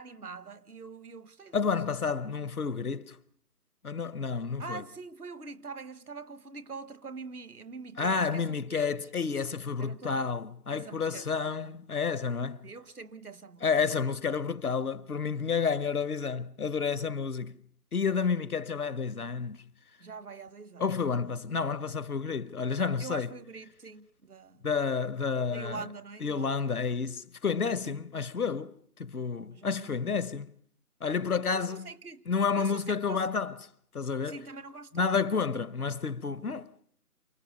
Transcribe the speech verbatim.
animada e eu, eu gostei A da do ano personagem. passado não foi o Grito? Ah, não, não, não Ah, foi. sim, foi o grito, está bem, eu estava a confundir com a outra, com a Mimi, a Mimi Cat, Ah, que essa Mimi Cats. Aí, essa foi era top. brutal. Ai, Essa música é top. coração. É essa, não é? Eu gostei muito dessa É, música. essa música era brutal. Por mim tinha ganho a Eurovisão. Adorei essa música. E a da Mimi Cats já vai há dois anos. Já vai há dois Ou foi anos. o ano passado? Não, o ano passado foi o Grito. Olha, já não Eu acho sei. que foi o grito, sim, da, Da, da Yolanda, não da é? Yolanda, é isso. Ficou em décimo, acho eu. Tipo, acho que foi em décimo. Olha, por Eu só acaso, sei que, não é uma eu só sei música que que eu vá gosto. tanto. Estás a ver? Sim, também não gosto Nada tanto. contra, mas tipo, hum,